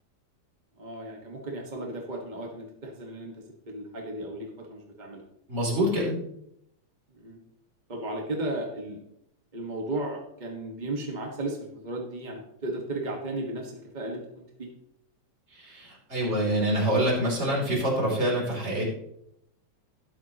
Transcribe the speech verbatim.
آه، يعني كان ممكن يحصل لك ده في وقت من الأوقات إن أنت تحزن إن أنت سِبت الحاجة دي أو ليك فترة مش بتعملها. مضبوط كده. إمم. طب وعلى كده ال الموضوع كان بيمشي معاك سَلِس في الفترات دي، يعني كنت بتقدر ترجع تاني بنفس الكفاءة اللي أنت كنت فيها؟ أيوه، يعني أنا هاقول لك مثلًا في فترة فعلًا في حياتي